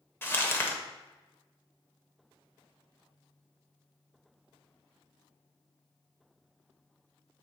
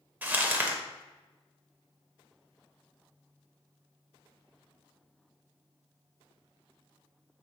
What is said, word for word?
(no speech)